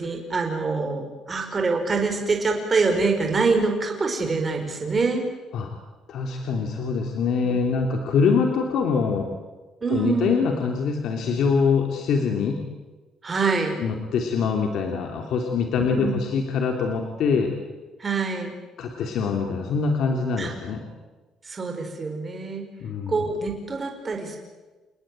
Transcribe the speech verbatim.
に、あの、あ、これお金捨てちゃったよねがないのかもしれないですね。あ、確かにそうですね。なんか車とかも、うと似たようなん。感じですかね。試乗せずにはい。乗ってしまうみたいな、ほし見た目で欲うん。しいからと思ってはい。買ってしまうみたいな、そんな感じなんですかね。そうですよね。うん。こうネットだったりす